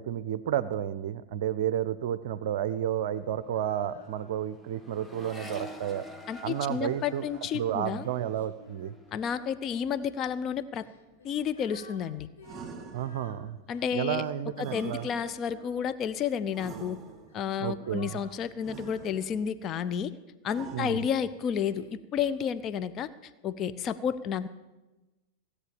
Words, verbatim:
మీకు ఎప్పుడు అర్థమైంది? అంటే వేరే ఋతువు వచ్చినప్పుడు అయ్యో అవి దొరకవా మనకు ఈ గ్రీష్మ ఋతువులోనే దొరకతాయా అంటే అన్న చిన్నప్పటి వయసు నుంచి అప్పుడు ఆ కూడా అర్థం ఎలా వచ్చింది? నాకైతే ఈ మధ్య కాలంలోనే ప్రతీదీ తెలుస్తుందండి. ఆహా! అంటే ఎలా? ఒక ఎందుకని టెన్త్ అట్లా? క్లాస్ వరకు గూడా తెలిసేదండి నాకు. ఆహ్, ఓకే. కొన్ని సంవత్సరాల క్రిందట కూడా తెలిసింది కానీ, అంత హ్మ్. ఐడియా ఎక్కువ లేదు. ఇప్పుడేంటి అంటే గనక ఓకే. సపోర్ట్ నాకు